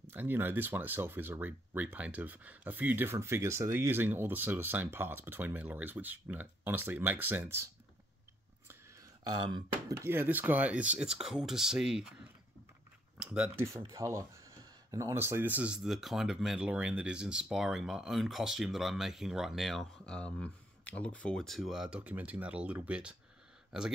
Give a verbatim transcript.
And, you know, this one itself is a re repaint of a few different figures. So they're using all the sort of same parts between Mandalorians, which, you know, honestly, it makes sense. Um, but yeah, this guy, is it's cool to see that different color. And honestly, this is the kind of Mandalorian that is inspiring my own costume that I'm making right now. Um, I look forward to uh, documenting that a little bit.